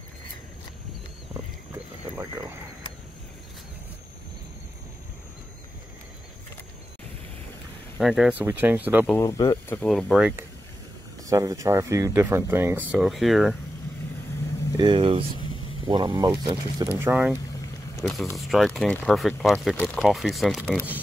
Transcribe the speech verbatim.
Okay, let go. Alright guys, so we changed it up a little bit, took a little break, decided to try a few different things. So here is what I'm most interested in trying. This is a Strike King Perfect Plastic with coffee scent and